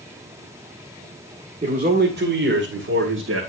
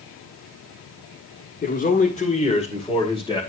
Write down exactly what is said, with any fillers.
It was only two years before his death